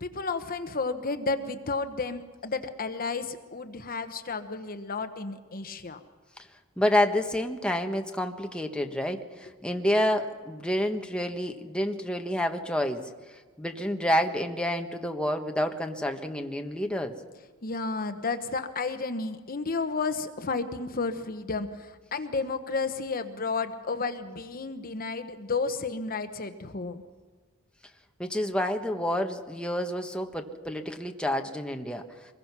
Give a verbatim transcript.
People often forget that without them, that allies would have struggled a lot in Asia. But at the same time, it's complicated, right? India didn't really didn't really have a choice. Britain dragged India into the war without consulting Indian leaders. Yeah, that's the irony. India was fighting for freedom and democracy abroad while being denied those same rights at home. Which is why the war years was so po- politically charged in India.